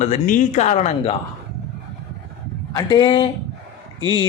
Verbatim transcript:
నీ కారణంగా అంటే ఈ